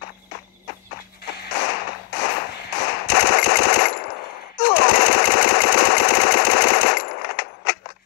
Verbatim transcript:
(no speech)